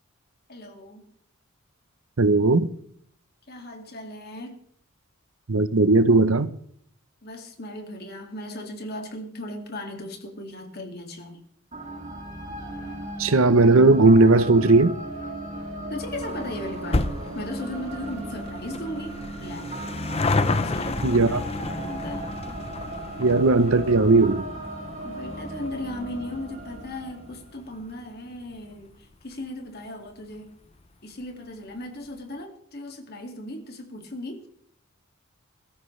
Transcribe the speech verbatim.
Hello. Hello. क्या हाल चाल है? बस बढ़िया, तू बता। बस मैं भी बढ़िया। मैंने सोचा चलो आजकल थोड़े पुराने दोस्तों को याद कर लिया जाए। अच्छा, मैंने तो घूमने का सोच रही है। तुझे कैसे पता ये वाली बात? मैं तो सोचा मैं तुझे सरप्राइज दूंगी। ले ऐसे यार होता है। यार मैं अंतर्यामी हूँ। बेटा तू अंदर यहाँ में नहीं हो, मुझे पता है कुछ तो पंगा है। किसी ने तो बताया होगा तुझे, इसीलिए पता चला। मैं तो सोचा था ना तुझे सरप्राइज दूंगी, तुझसे पूछूंगी।